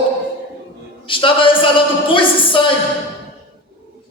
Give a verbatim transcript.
estava exalando pus e sangue.